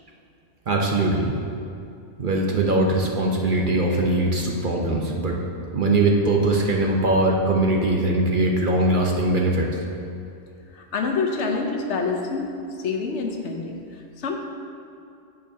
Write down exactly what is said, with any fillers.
Absolutely. Wealth without responsibility often leads to problems, but money with purpose can empower communities and create long lasting benefits. Another challenge is balancing saving and spending. Some